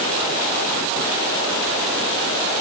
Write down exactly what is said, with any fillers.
(no speech)